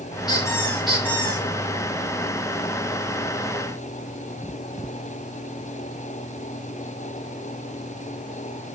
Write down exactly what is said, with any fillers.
(no speech)